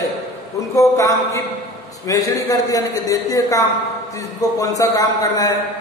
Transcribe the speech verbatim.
उनको काम की भेजनी करती है, यानी कि देती है काम, जिनको कौन सा काम करना है।